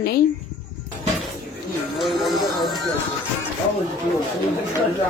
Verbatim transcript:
নেই।